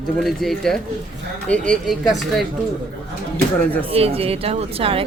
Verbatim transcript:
যে বলি যে এটা এই এই কাজটা একটু ডিফারেন্স আছে। এই যে এটা হচ্ছে আরেক